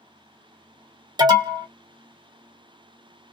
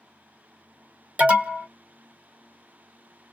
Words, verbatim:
(no speech)